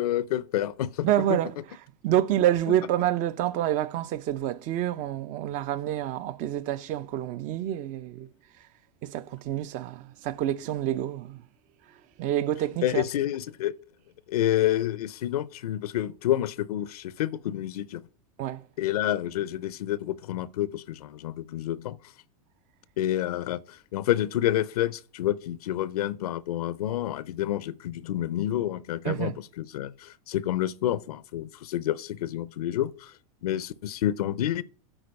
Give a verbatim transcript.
que, que le père. Ben voilà. Donc il a joué pas mal de temps pendant les vacances avec cette voiture. On, on l'a ramené en, en pièces détachées en Colombie et, et ça continue sa, sa collection de Lego. Mais Lego Technique, c'est Et, et, assez cool. c'est- et- et sinon, tu, parce que tu vois, moi, je fais beau- j'ai fait beaucoup de musique. Ouais. Et là, j'ai j'ai décidé de reprendre un peu parce que j'ai j'ai un peu plus de temps. Et, euh, et en fait, j'ai tous les réflexes, tu vois, qui, qui reviennent par rapport à avant. Évidemment, j'ai plus du tout le même niveau hein, qu'a- qu'avant parce que c'est c'est comme le sport. Enfin, faut, faut s'exercer quasiment tous les jours. Mais ceci étant dit,